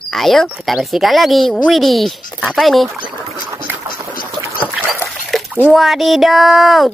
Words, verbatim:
Ayo kita bersihkan lagi. Widih, apa ini? Wadidaw,